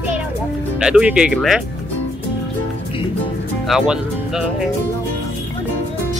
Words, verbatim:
Để túi dưới kia kìa má. À quên tới.